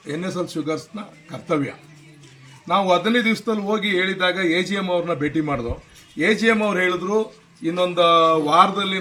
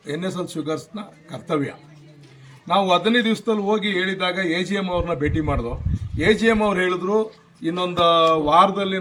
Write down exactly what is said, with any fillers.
N S L ಶುಗರ್ಸ್ನ ಕರ್ತವ್ಯ. ನಾವು ಹದಿನೈದು ದಿವಸದಲ್ಲಿ ಹೋಗಿ ಹೇಳಿದಾಗ ಎ ಜಿ ಎಮ್ ಅವ್ರನ್ನ ಭೇಟಿ ಮಾಡಿದೋ. ಎ ಜಿ ಎಮ್ ಅವ್ರು ಹೇಳಿದ್ರು ಇನ್ನೊಂದು ವಾರದಲ್ಲಿ